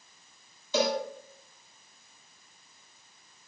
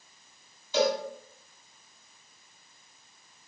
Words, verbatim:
(no speech)